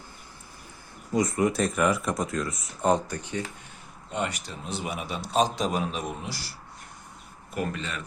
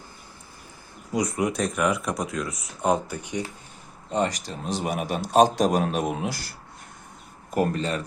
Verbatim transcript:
Musluğu tekrar kapatıyoruz. Alttaki açtığımız vanadan alt tabanında bulunur. Kombilerde